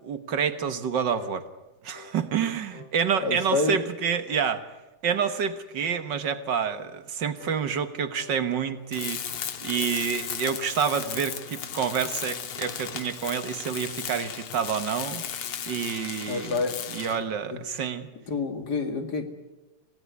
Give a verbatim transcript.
o Kratos do God of War. eu não, eu não sei porquê, yeah. Eu não sei porquê, mas é pá, sempre foi um jogo que eu gostei muito e, e eu gostava de ver que tipo de conversa é, é que eu tinha com ele e se ele ia ficar irritado ou não. E, okay. e olha, sim. Tu, o que, o que